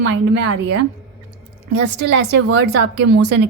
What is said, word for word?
mind में आ रही है या स्टिल ऐसे वर्ड्स आपके मुंह से